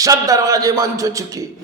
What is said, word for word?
सब दरवाजे बंद हो चुके।